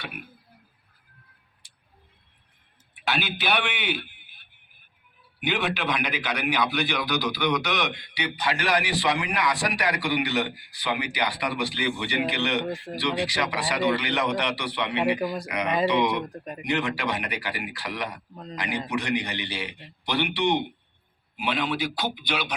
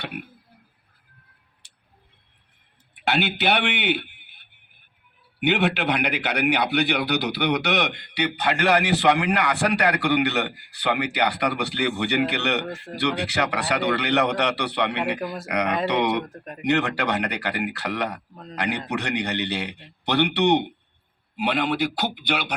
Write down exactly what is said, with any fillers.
आणि त्यावेळी निळभट्ट भांडारेकरांनी आपलं जे अर्ध धोतर होतं ते फाडलं आणि स्वामींना आसन तयार करून दिलं. स्वामी ते आसनात बसले, भोजन केलं. जो भिक्षा प्रसाद उरलेला होता तो स्वामींनी तो निळभट्ट भांडारेकरांनी खाल्ला आणि पुढे निघालेले आहे. परंतु मनामध्ये खूप जळफळ